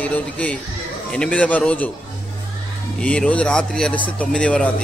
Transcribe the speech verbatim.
ఈ రోజుకి ఎనిమిదవ రోజు. ఈ రోజు రాత్రి కలిసి తొమ్మిదవ రాత్రి